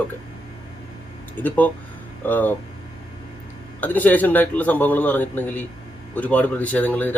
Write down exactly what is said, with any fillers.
Okay. ഇതിപ്പോൾ അതിനുശേഷം ഉണ്ടായിട്ടുള്ള സംഭവങ്ങൾ എന്ന് പറഞ്ഞിട്ടുണ്ടെങ്കിൽ ഒരുപാട് പ്രതിഷേധങ്ങൾ